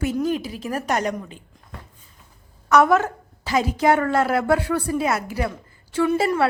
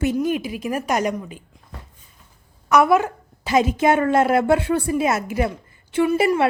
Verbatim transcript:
പിന്നിയിട്ടിരിക്കുന്ന തലമുടി. അവർ ധരിക്കാറുള്ള റബ്ബർ ഷൂസിൻ്റെ അഗ്രം ചുണ്ടൻ